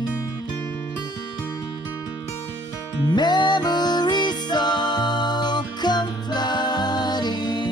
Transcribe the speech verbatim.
Memories all come flooding.